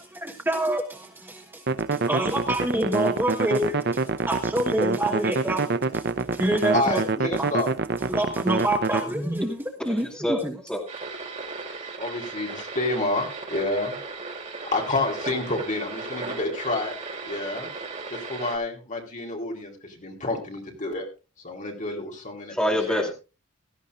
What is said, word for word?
so, so obviously disclaimer, yeah. I can't sing properly. I'm just gonna give it a try, yeah. Just for my my junior audience because she's been prompting me to do it. So I'm gonna do a little song in it. Try your best.